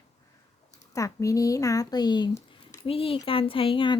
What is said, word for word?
จากมินินะตัวเองวิธีการใช้งาน